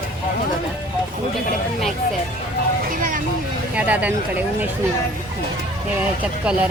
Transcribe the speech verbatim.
हे बघा तुमच्याकडे पण मॅक्स आहेत या दादांकडे उमेश नगर हे ह्याच्यात कलर